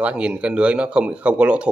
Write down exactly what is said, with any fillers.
bác nhìn cái lưới nó không không có lỗ thủng.